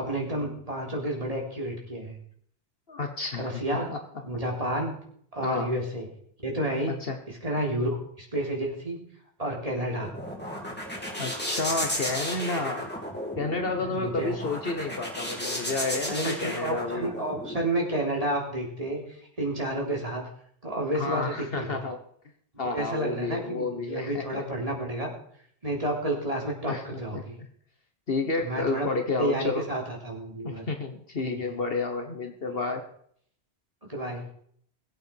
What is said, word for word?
आपने एकदम पांचों गेस बड़े एक्यूरेट किए हैं। अच्छा। रसिया, अ- अ- अ- जापान और हाँ। यूएसए। ये तो है ही। अच्छा। इसका ना यूरोप स्पेस एजेंसी और कनाडा। अच्छा, कनाडा। कनाडा का तो मैं मुझे कभी सोच ही नहीं पाता, मतलब मुझे आइडिया नहीं था अरे कनाडा भी। ऑप्शन ऑप्शन में कनाडा आप देखते इन चारों के साथ, तो ऑब्वियस हाँ बात है टिक नहीं होता। हाँ मुझे हाँ, ऐसा लग वो रहा है भी ना है, कि वो भी कि अभी है। थोड़ा पढ़ना पड़ेगा, नहीं तो आप कल क्लास में टॉप कर जाओगे। ठीक है, तो मैं कल थोड़ा पढ़ के आओ तैयारी के चलो। साथ आता हूँ अगली बार। ठीक है, बढ़िया भाई, मिलते, बाय। Okay bye.